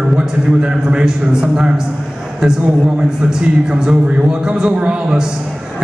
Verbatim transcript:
what to do with that information, and sometimes this overwhelming fatigue comes over you. Well, it comes over all of us.